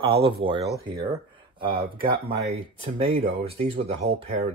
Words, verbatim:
olive oil here. Uh, I've got my tomatoes. These were the whole pair